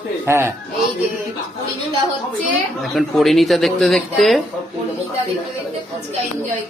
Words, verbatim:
হ্যাঁ এখন পরিণীতা দেখতে দেখতে পরিণীতা দেখতে দেখতে ফুচকা এনজয়